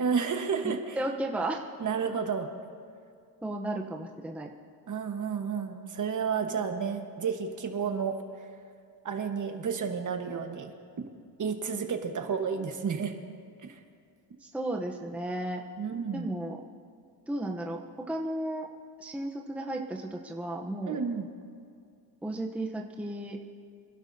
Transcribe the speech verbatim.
ておけばなるほど。そうなるかもしれない。うんうんうん。それはじゃあね、ぜひ希望のあれに部署になるように言い続けてた方がいいんですね。そうですね。うでん。も、どうなんだろう。他の新卒で入った人たちは、うんうもん。う、オージェーティー 先